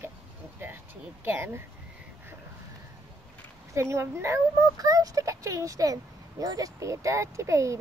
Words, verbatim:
get dirty again. Then you have no more clothes to get changed in. You'll just be a dirty baby.